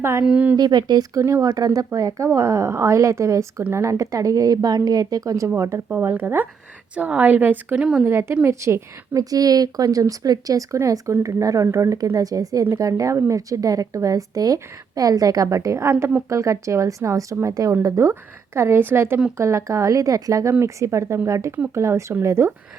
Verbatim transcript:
బాండి పెట్టేసుకుని వాటర్ అంతా పోయాక ఆయిల్ అయితే వేసుకున్నాను. అంటే తడిగా బాండి అయితే కొంచెం వాటర్ పోవాలి కదా. సో ఆయిల్ వేసుకుని ముందుగా అయితే మిర్చి మిర్చి కొంచెం స్ప్లిట్ చేసుకుని వేసుకుంటున్నా, రెండు రెండు కింద చేసి. ఎందుకంటే అవి మిర్చి డైరెక్ట్ వేస్తే పేలుతాయి కాబట్టి అంత ముక్కలు కట్ చేయవలసిన అవసరం అయితే ఉండదు. కర్రీస్లో అయితే ముక్కల్లా కావాలి, ఇది ఎట్లాగా మిక్సీ పడతాం కాబట్టి ముక్కలు అవసరం లేదు.